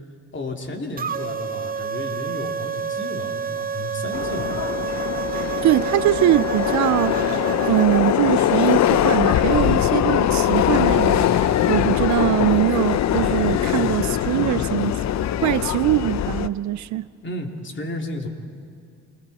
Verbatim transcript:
哦，前几年出来的吧，感觉已经有好几季了，是吧？好像三季了。对，它就是比较，嗯，就是悬疑科幻嘛，也有一些就是奇幻类的。我不知道你有没有就是看过《Stranger Things》怪奇物语吧？我记得是。嗯，Stranger Things